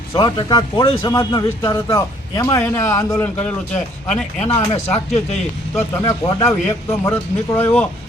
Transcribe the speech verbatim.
સો ટકા કોળી સમાજનો વિસ્તાર હતો, એમાં એને આંદોલન કરેલું છે અને એના અમે સાક્ષી થઈ. તો તમે કોડાવ એક તો મરદ નીકળો એવો